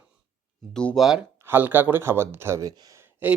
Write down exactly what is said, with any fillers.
দুবার হালকা করে খাবার দিতে হবে। এই